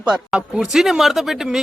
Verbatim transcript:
కుర్చీని మడత పెట్టి